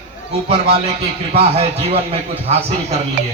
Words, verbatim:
ऊपर वाले की कृपा है, जीवन में कुछ हासिल कर लिए।